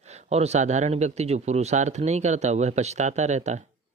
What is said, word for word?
और साधारण व्यक्ति जो पुरुषार्थ नहीं करता वह पछताता रहता है।